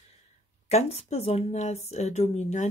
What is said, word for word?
Ganz besonders äh, dominant